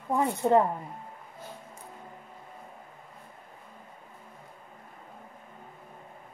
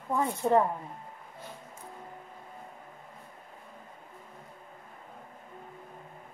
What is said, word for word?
호환이 소리 안 하네.